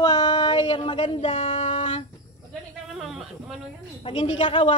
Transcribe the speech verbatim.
Kaway, ang maganda. Pag hindi ka